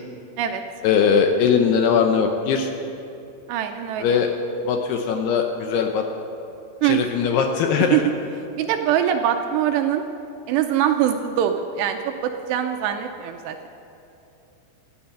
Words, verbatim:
Evet. Ee, Elinde ne var ne yok gir Aynen öyle. ve batıyorsan da güzel bat. Hı. Şerefinle bat. Bir de böyle batma oranın en azından hızlı da olur. Yani çok batacağını zannetmiyorum zaten.